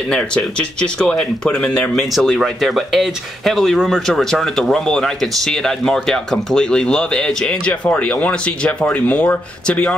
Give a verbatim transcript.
in there too. Just, just go ahead and put him in there mentally right there. But Edge, heavily rumored to return at the Rumble, and I could see it. I'd mark out completely. Love Edge and Jeff Hardy. I want to see Jeff Hardy more, to be honest.